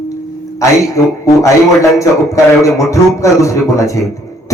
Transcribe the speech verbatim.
आई आई वडिलांच्या उपकार एवढे मोठे उपकार दुसरे कोणाचे आहेत?